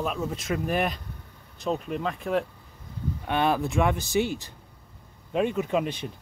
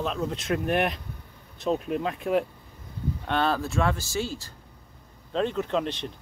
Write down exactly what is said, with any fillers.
All that rubber trim there, totally immaculate. Uh, the driver's seat, very good condition.